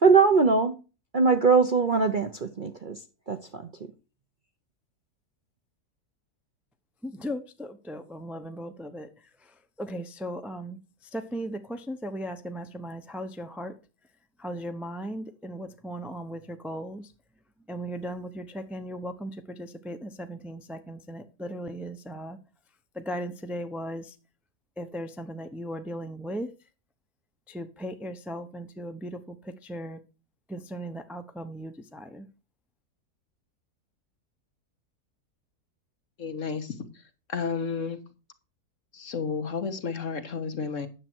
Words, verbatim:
phenomenal. And my girls will want to dance with me because that's fun too. Dope, dope, dope. I'm loving both of it. Okay, so um, Stephanie, the questions that we ask in Mastermind is how's your heart? How's your mind? And what's going on with your goals? And when you're done with your check-in, you're welcome to participate in the seventeen seconds. And it literally is, uh, the guidance today was if there's something that you are dealing with, to paint yourself into a beautiful picture concerning the outcome you desire. Okay, nice. Um, so how is my heart? How is my mind?